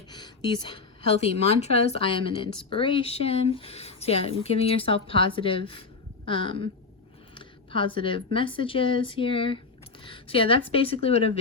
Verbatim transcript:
these healthy mantras. I am an inspiration. So yeah, giving yourself positive, um, positive messages here. So yeah, that's basically what a